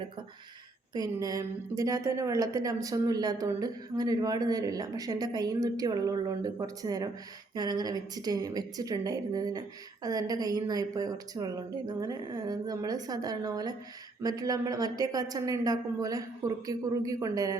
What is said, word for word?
എടുക്കുക. പിന്നെ ഇതിനകത്ത് തന്നെ വെള്ളത്തിൻ്റെ അംശമൊന്നും ഇല്ലാത്തതുകൊണ്ട് അങ്ങനെ ഒരുപാട് നേരമില്ല. പക്ഷേ എൻ്റെ കയ്യിൽ നിന്ന് ഉറ്റിയ വെള്ളമുള്ളതുകൊണ്ട് കുറച്ച് നേരം ഞാനങ്ങനെ വെച്ചിട്ട് വെച്ചിട്ടുണ്ടായിരുന്നു ഇതിനെ. അത് എൻ്റെ കയ്യിൽ നിന്നായിപ്പോയി കുറച്ച് വെള്ളം ഉണ്ടായിരുന്നു. അങ്ങനെ നമ്മൾ സാധാരണ പോലെ മറ്റുള്ള നമ്മൾ മറ്റേ കാച്ചെണ്ണ ഉണ്ടാക്കും പോലെ കുറുക്കി കുറുകി കൊണ്ടുവരാൻ